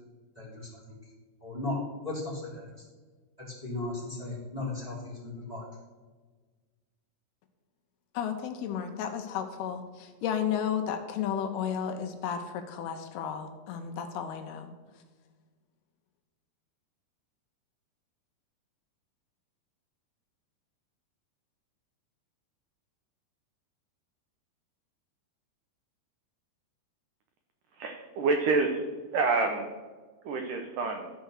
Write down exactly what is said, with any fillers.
dangerous, I think, or not. Let's not say dangerous. Let's be nice and say not as healthy as we would like. Oh, thank you, Mark. That was helpful. Yeah, I know that canola oil is bad for cholesterol. Um, that's all I know. Which is um, which is fun.